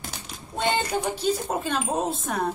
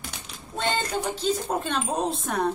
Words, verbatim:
Ué, tava aqui, você coloquei na bolsa.